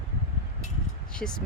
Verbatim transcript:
She's